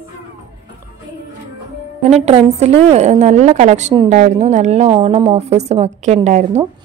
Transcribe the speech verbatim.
അങ്ങനെ ട്രെൻഡ്സിൽ നല്ല കളക്ഷൻ ഉണ്ടായിരുന്നു, നല്ല ഓണം ഓഫേഴ്സും ഒക്കെ ഉണ്ടായിരുന്നു.